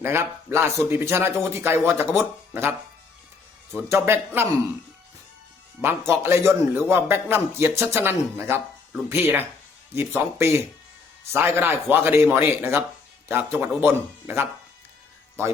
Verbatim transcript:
นะครับล่าสุดนี่พิชนะเจ้าที่ไก่วอจักรบุตรนะครับส่วนเจ้าแบ็กน้ำบางกอกอะไรยนหรือว่าแบ็กน้ำเกียรติชัชนันนะครับรุ่นพี่นะยี่สิบสองปีซ้ายก็ได้ขวาก็ดีหมอนี่นะครับจากจังหวัดอุบลนะครับ